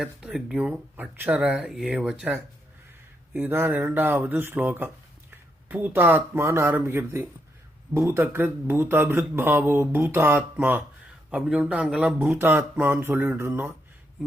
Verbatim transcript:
நேத்ரஜ்ஞோ அக்ஷர ஏவச்ச. இதுதான் இரண்டாவது ஸ்லோகம். பூதாத்மான்னு ஆரம்பிக்கிறது. பூதகிருத் பூதபிருத் பாவோ பூதாத்மா அப்படின்னு சொல்லிட்டு அங்கெல்லாம் பூதாத்மான்னு சொல்லிட்டு இருந்தோம்.